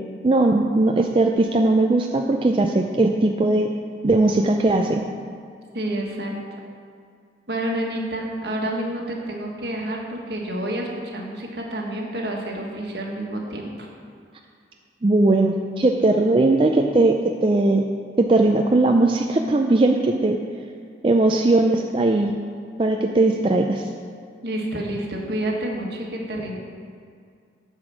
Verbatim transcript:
no, no, este artista no me gusta porque ya sé el tipo de, de música que hace. Sí, exacto. Bueno, nenita, ahora mismo te tengo que dejar porque yo voy a escuchar música también, pero a hacer oficio al mismo tiempo. Bueno, que te rinda y que te, que te, que te rinda con la música también, que te emociones ahí para que te distraigas. Listo, listo. Cuídate mucho y que te rinda.